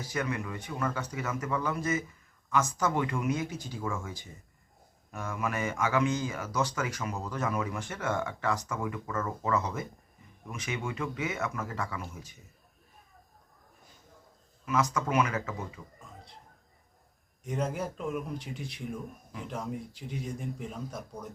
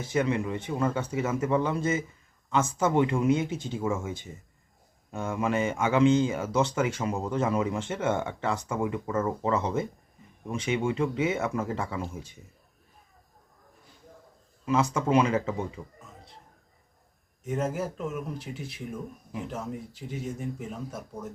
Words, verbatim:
Chairman রয়েছে, ওনার কাছ থেকে জানতে পারলাম যে আস্থা বৈঠক নিয়ে একটি চিঠি করা হয়েছে। মানে আগামী দশ তারিখ সম্ভবত জানুয়ারি মাসের একটা আস্থা বৈঠক করা করা হবে এবং সেই বৈঠক দিয়ে আপনাকে ডাকানো হয়েছে। আস্থা প্রমাণের একটা বৈঠক। আচ্ছা, এর আগে একটা ওইরকম চিঠি ছিল, যেটা আমি চিঠি যেদিন পেলাম তারপরে